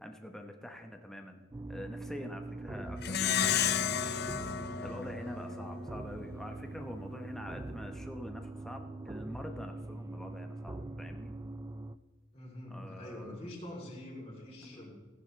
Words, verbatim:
انا مش ببقى مرتاح هنا تماما، آه، نفسيا على فكره اكتر. الوضع هنا بقى صعب صعب قوي، وعلى فكره هو الموضوع هنا على قد ما الشغل نفسه صعب، المرضى نفسهم الوضع هنا صعب، فاهمني؟ اهم، أيوه، ما آه، فيش تنظيم، ما فيش